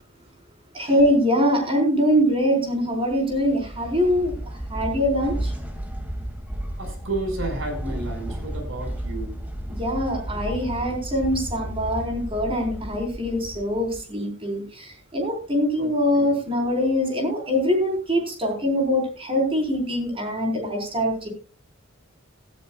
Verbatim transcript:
Hey, yeah, I'm doing great. And how are you doing? Have you had your lunch? Of course, I had my lunch. What about you? Yeah, I had some sambar and curd, and I feel so sleepy. You know, thinking Okay. of nowadays, you know, everyone keeps talking about healthy eating and lifestyle change.